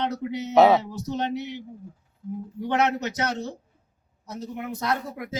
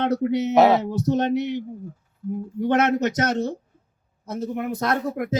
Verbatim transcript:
ఆడుకునే వస్తువులన్నీ ఇవ్వడానికి వచ్చారు. అందుకు మనం సార్కు ప్రత్యేక